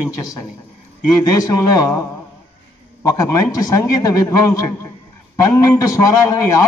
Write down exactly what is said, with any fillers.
Inches అని. ఈ దేశంలో ఒక మంచి సంగీత విద్వాంసుడు పన్నెండు స్వరాలని